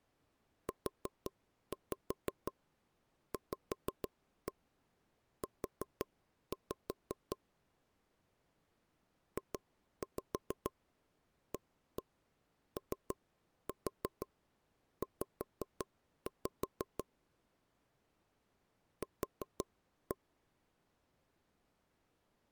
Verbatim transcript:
(no speech)